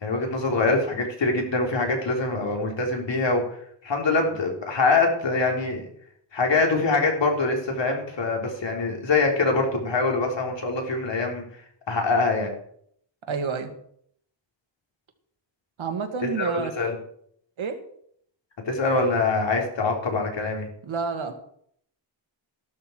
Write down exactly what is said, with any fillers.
يعني وجهة نظري اتغيرت في حاجات كتيرة جدا، وفي حاجات لازم ابقى ملتزم بيها، والحمد لله بت- حققت يعني حاجات، وفي حاجات برضو لسه فاهم. فبس يعني زيك كده برضو بحاول وبسعى، وان شاء الله في يوم من الايام احققها يعني. ايوه ايوه. عامة تسأل ولا آه، اسأل؟ ايه؟ هتسأل ولا عايز تعقب على كلامي؟ لا لا.